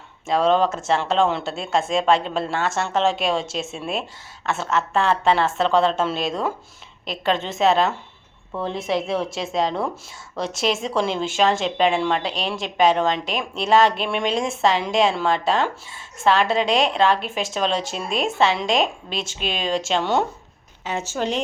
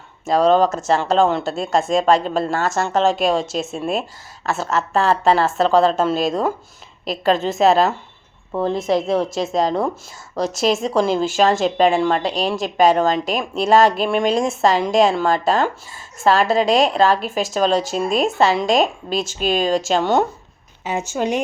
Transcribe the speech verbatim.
ఎవరో ఒకరి చంకలో ఉంటుంది. కాసేపు ఆగి మళ్ళీ నా చంకలోకే వచ్చేసింది. అసలు అత్త అత్త అని అస్సలు కుదరటం లేదు. ఇక్కడ చూసారా, పోలీసు అయితే వచ్చేసాడు. వచ్చేసి కొన్ని విషయాలు చెప్పాడనమాట. ఏం చెప్పారు అంటే, ఇలాగే మేము వెళ్ళింది సండే అనమాట. సాటర్డే రాఖీ ఫెస్టివల్ వచ్చింది, సండే బీచ్కి వచ్చాము. యాక్చువల్లీ